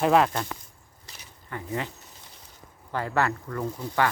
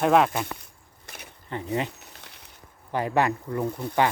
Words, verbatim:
ค่อยว่ากันเห็นไหมไฟบ้านคุณลุงคุณป้า